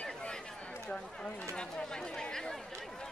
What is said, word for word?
John Clone.